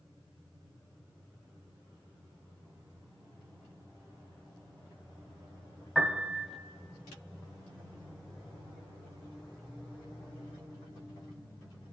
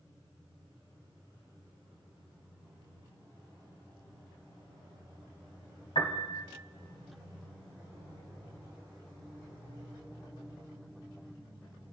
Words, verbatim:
(no speech)